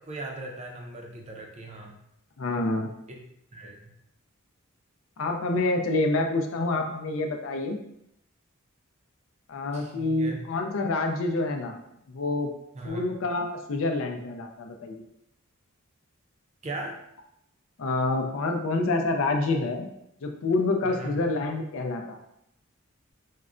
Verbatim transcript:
को याद रहता है नंबर की तरह कि हाँ हाँ। इतना है। आप हमें, चलिए मैं पूछता हूँ, आप हमें ये बताइए आ, ठीक है। कि कौन सा राज्य जो है ना वो पूर्व हाँ। का स्विट्जरलैंड कहलाता है, बताइए। क्या? आ, कौन कौन सा ऐसा राज्य है जो पूर्व का हाँ। स्विट्जरलैंड कहलाता है?